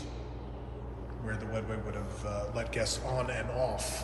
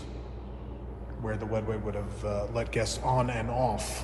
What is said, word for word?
where the Wedway would have uh, let guests on and off